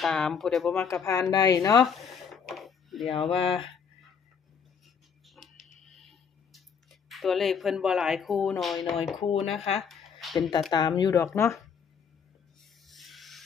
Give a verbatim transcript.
ตามผู้ใดบ่มักกะพานได้เนาะเดี๋ยวว่าตัวเลขเพิ่นบ่หลายคู่น้อยๆคู่นะคะเป็นตาตามอยู่ดอกเนาะ